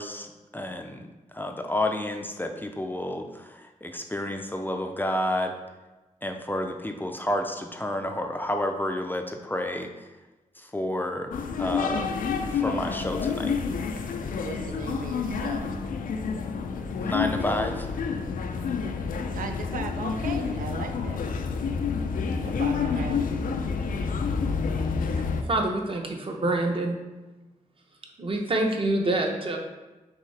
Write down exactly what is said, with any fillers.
and uh, the audience, that people will experience the love of God, and for the people's hearts to turn, or however you're led to pray for uh, for my show tonight. Nine to five. Nine to five. Okay. Father, we thank you for Brandon. We thank you that uh,